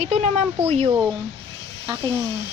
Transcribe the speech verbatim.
Ito naman po yung aking